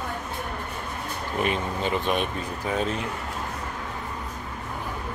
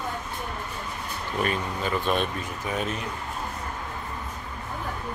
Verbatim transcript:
Tu inne rodzaje biżuterii.